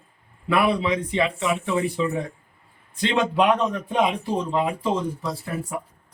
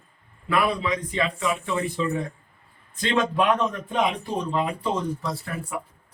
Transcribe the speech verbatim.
நாரத மகரிஷி அடுத்த அடுத்த வரி சொல்றாரு ஸ்ரீமத் பாகவதத்துல அடுத்த ஒரு அடுத்த ஒரு ஸ்டான்ஸா